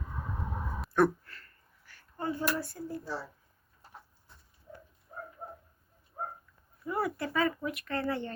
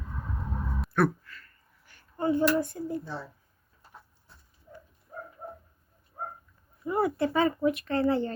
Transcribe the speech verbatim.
От вона сидить. Ну, от тепер кучкає на яйця.